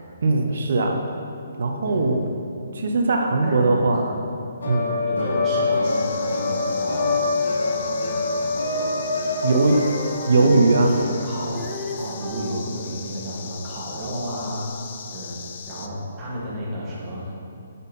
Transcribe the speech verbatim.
嗯，是啊。然后其实在韩国的话，嗯，有没有吃过什么比较呃鱿鱿鱼啊，烤啊，无油那个那个叫什么烤肉啊，嗯，然后他们的那个什么。